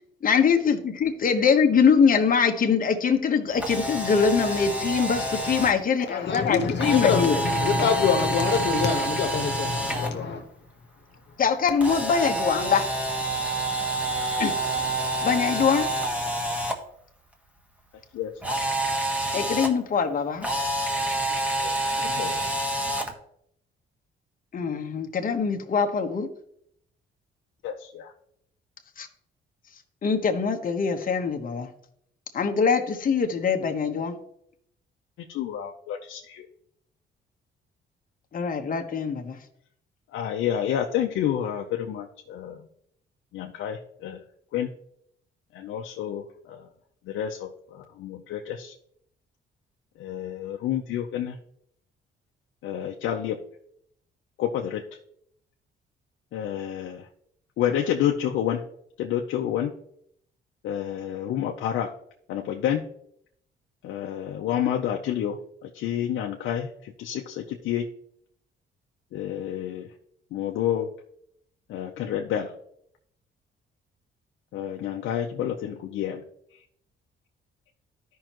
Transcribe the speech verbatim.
nineteen sixty-six e dega junub nyan ma akin akin ka akin ka galana me team bas ku team a kiri an za ta team na ni ta ko na ko na ko ya na ga ko ko chal kan mo ba ya duanga ba nya duang yes e kri ni pol baba mm kada mit kwa pol gu yes yeah Mm, your family, Baba. I'm glad to see you today, Banyajwa. Me too, I'm glad to see you. All right, glad to hear, Baba. Uh, yeah, yeah, thank you uh, very much, uh, Nyankai, uh, Queen, and also uh, the rest of uh, moderators. Uh, room view, can uh, Charlie, Copa the Red. Uh, where they do choke one, they do choke one. Uh, room apara and a ben uh, wama da atilio achi Nyankai fifty-six achi tie uh, modo uh, kan red bell uh, Nyankai achi balatin ku gem